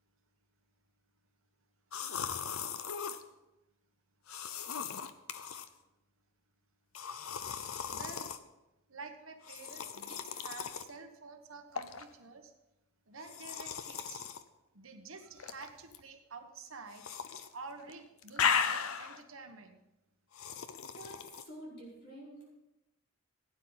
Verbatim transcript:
Well, like my parents have cell phones or computers when they were kids. They just had to play outside or read books for entertainment. That's so different.